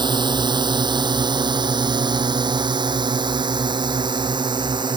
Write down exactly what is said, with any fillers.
(no speech)